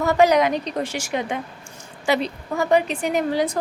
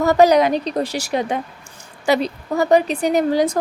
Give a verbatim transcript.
वहाँ पर लगाने की कोशिश करता है। तभी वहाँ पर किसी ने एम्बुलेंस को